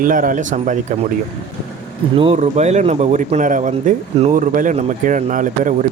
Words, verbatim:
எல்லாராலையும் சம்பாதிக்க முடியும். நூறுரூபாயில் நம்ம உறுப்பினராக வந்து நூறுரூபாயில் நம்ம கீழே நாலு பேரை உறுப்பினர்